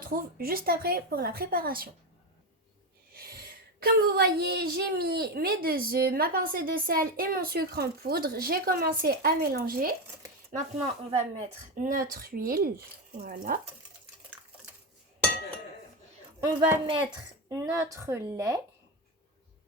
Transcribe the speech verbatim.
retrouve juste après pour la préparation. Comme vous voyez, j'ai mis mes deux œufs, ma pincée de sel et mon sucre en poudre. J'ai commencé à mélanger. Maintenant, on va mettre notre huile. Voilà. On va mettre notre lait.